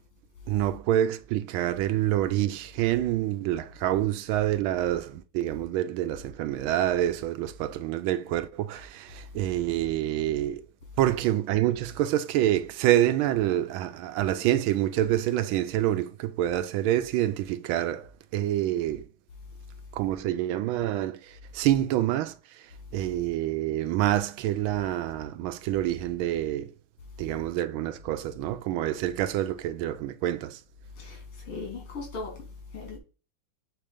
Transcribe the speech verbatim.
no puede explicar el origen, la causa de las, digamos, de, de las enfermedades o de los patrones del cuerpo, eh, porque hay muchas cosas que exceden al- a, a la ciencia y muchas veces la ciencia lo único que puede hacer es identificar, eh, ¿cómo se llaman? Síntomas, eh, más que la, más que el origen de, digamos, de algunas cosas, ¿no? Como es el caso de lo que, de lo que me cuentas. Sí, justo